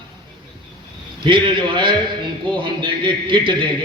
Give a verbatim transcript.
फिर जो है उनको हम देंगे, किट देंगे।